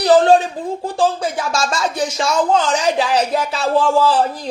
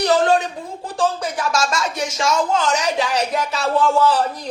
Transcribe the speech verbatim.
olórí burúkú tó ń gbèjà bàbá Ìjẹ̀ṣà ọwọ́ rẹ̀ dà ẹ jẹ́ ká wọ́wọ́ yín.